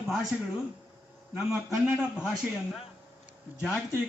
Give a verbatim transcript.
ಭಾಷೆಗಳು ನಮ್ಮ ಕನ್ನಡ ಭಾಷೆಯನ್ನು ಜಾಗತಿಕ